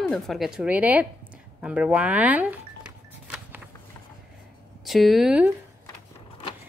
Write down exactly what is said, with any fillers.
Don't forget to read it. Number one, two,